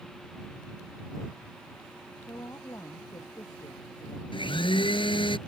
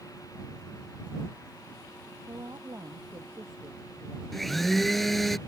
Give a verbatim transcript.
Wala lang, fifty-six.